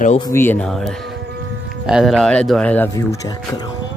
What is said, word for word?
रऊफ भी है नाल। इधर आले दुआले का व्यू चेक करो।